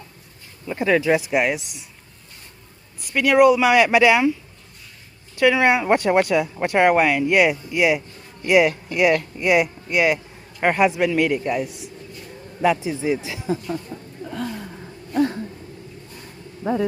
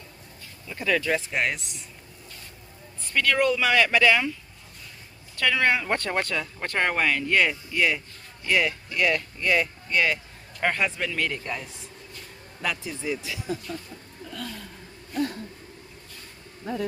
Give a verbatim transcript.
Look at her dress, guys. Spin your roll, ma madam. Turn around. Watch her, watch her. Watch her wind. Yeah, yeah, yeah, yeah, yeah, yeah. Her husband made it, guys. That is it. That is